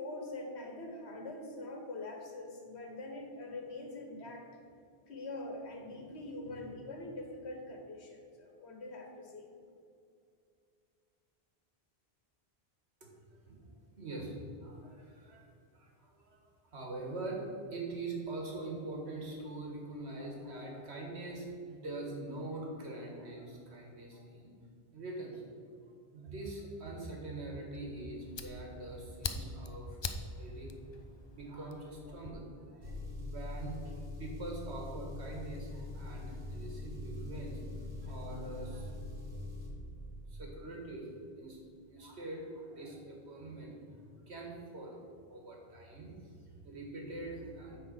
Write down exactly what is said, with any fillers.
force that neither hardens nor collapses, but then it uh, remains intact, clear, and deeply human, even in difficult conditions. What do you have to say? Yes. However, it is also important to recognize that kindness does not grant kindness in return. This uncertainty is where the sense of relief becomes stronger. When people offer kindness and receive influence or uh, securities ins- instead, disappointment can follow over time. Repeated and